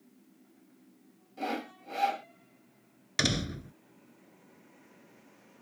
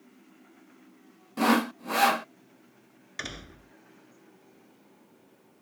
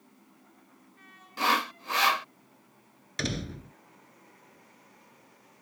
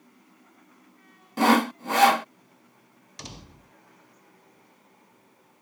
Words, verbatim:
(no speech)